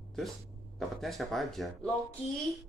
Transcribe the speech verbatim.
Terus dapatnya siapa aja? Loki,